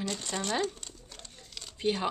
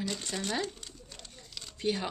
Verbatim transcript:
هناك كمان فيها